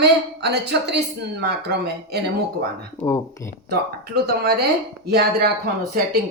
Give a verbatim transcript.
અને છત્રીસમાં ક્રમે એને મૂકવાના. ઓકે, તો આટલું તમારે યાદ રાખવાનું સેટિંગ